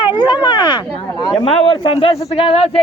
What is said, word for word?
இல்லம்மா எம்மா ஒரு சந்தோஷத்துக்காக